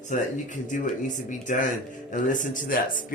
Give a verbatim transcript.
so that you can do what needs to be done and listen to that spirit.